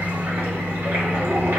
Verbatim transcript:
(no speech)